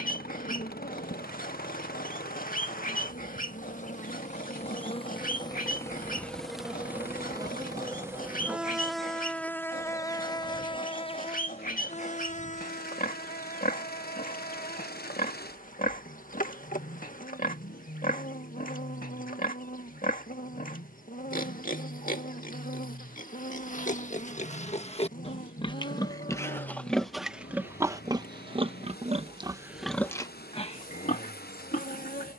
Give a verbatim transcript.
(no speech)